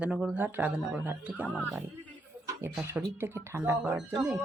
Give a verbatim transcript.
রাধানগর ঘাট রাধানগর ঘাট থেকে আমার বাড়ি। এবার শরীরটাকে ঠান্ডা করার জন্য